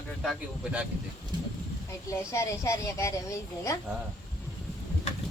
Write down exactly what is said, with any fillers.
ટાંકી ઉપર નાખી દે એટલે સારે સારી કારે વહી જાય. હા